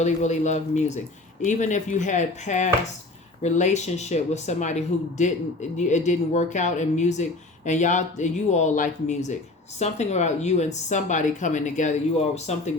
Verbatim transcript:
really, really love music. Even if you had past relationship with somebody who didn't, it didn't work out in music, and y'all, you all like music. Something about you and somebody coming together, you are something